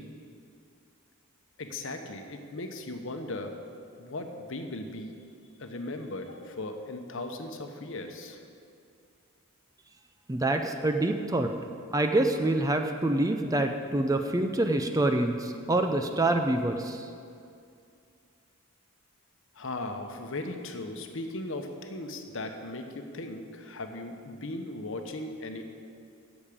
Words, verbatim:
Exactly. It makes you wonder what we will be remembered for in thousands of years. That's a deep thought. I guess we'll have to leave that to the future historians or the star weavers. Ah, very true. Speaking of things that make you think, have you been watching any